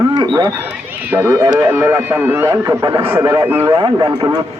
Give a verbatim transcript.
Ya, dari R W nol delapan Rian kepada saudara Iwan dan kini